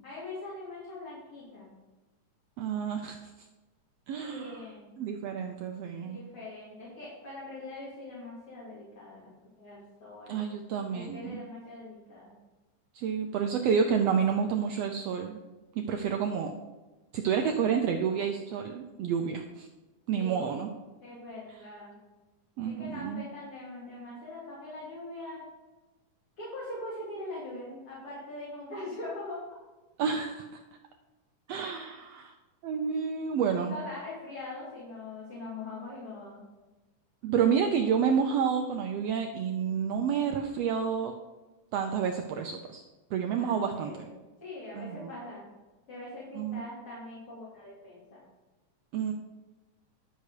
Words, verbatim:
Hay veces de mancha blanquita. Ah, Sí, diferente, sí. diferente. Es que para la realidad yo soy demasiado delicada a la piel, al Ah, sol. yo Mi piel es también. demasiado delicada. Sí, por eso es que digo que no, a mí no me gusta mucho el sol. Y prefiero como, si tuviera que escoger entre lluvia y sol, lluvia. Ni modo, ¿no? Sí, es verdad. Es que nos Ujú. afectan dem- demasiado también la lluvia. ¿Qué consecuencias tiene la lluvia? Aparte de inundación. Ay, bueno, No da resfriado si, no, si nos mojamos y no. pero mira que yo me he mojado con la lluvia y no me he resfriado tantas veces por eso, pues. Pero yo me he mojado Ah, bastante. ok. Sí, a veces Ujú, pasa. Debe ser que ujú, estás también con buena defensa. ujú.